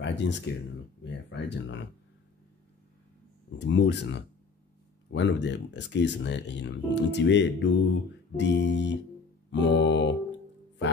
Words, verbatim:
Fried scale, no, yeah, fried no, no. The modes, no. One of the scales, you know, until we do the more.